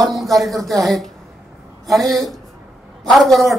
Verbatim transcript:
कार्यकर्ते आहेत आणि फार बरं वाटतं.